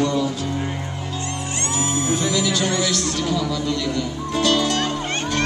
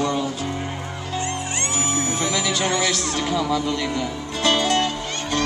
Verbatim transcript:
world. For many generations to come, I believe that.